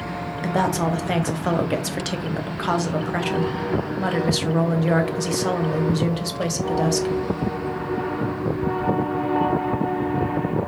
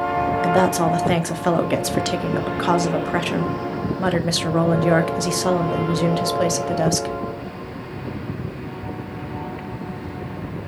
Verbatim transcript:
And that's all the thanks a fellow gets for taking up a cause of oppression, muttered Mister Roland York as he sullenly resumed his place at the desk.